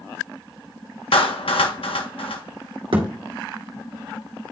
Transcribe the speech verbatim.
(no speech)